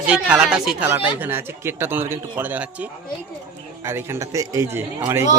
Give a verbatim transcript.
যেই থালাটা সেই থালাটা এখানে আছে, কেকটা তোমাদেরকে একটু পরে দেখাচ্ছি। আর এইখানটাতে এই যে আমার এই